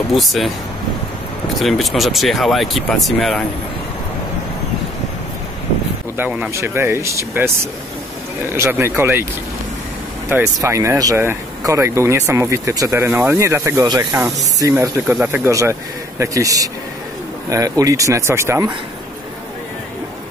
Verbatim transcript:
Busy, w którym być może przyjechała ekipa Zimmera, nie wiem. Udało nam się wejść bez żadnej kolejki. To jest fajne, że korek był niesamowity przed areną, ale nie dlatego, że Hans Zimmer, tylko dlatego, że jakieś e, uliczne coś tam.